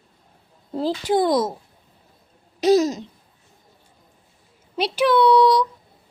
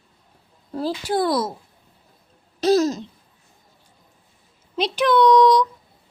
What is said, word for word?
Mithu Mithu